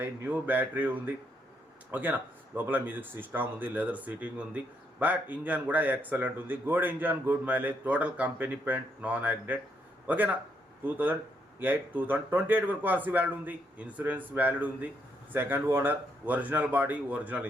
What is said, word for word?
New battery ఉంది, ఓకేనా. లోపల మ్యూజిక్ సిస్టమ్ ఉంది, లెదర్ సీటింగ్ ఉంది, బట్ ఇంజన్ కూడా ఎక్సలెంట్ ఉంది. Good engine, good mileage, total company paint, non accident, ఓకేనా. Two thousand eight two thousand twenty eight వరకు ఆర్సీ వ్యాలిడ్ ఉంది, ఇన్సూరెన్స్ వ్యాలిడ్ ఉంది. Second owner, original body, original